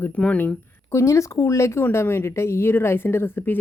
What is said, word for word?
Good morning. കുഞ്ഞിന് സ്കൂളിലേക്ക് കൊണ്ടുപോകാൻ വേണ്ടിയിട്ട് ഈ ഒരു റൈസിൻ്റെ റെസിപ്പി